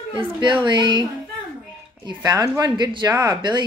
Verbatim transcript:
There's Billy. You found one? Good job, Billy.